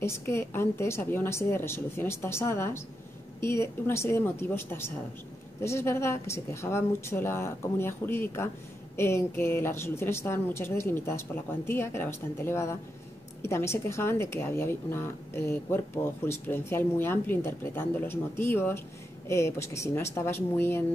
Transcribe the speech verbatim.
es que antes había una serie de resoluciones tasadas y de una serie de motivos tasados. Entonces es verdad que se quejaba mucho la comunidad jurídica en que las resoluciones estaban muchas veces limitadas por la cuantía, que era bastante elevada, y también se quejaban de que había un eh, cuerpo jurisprudencial muy amplio interpretando los motivos, eh, pues que si no estabas muy en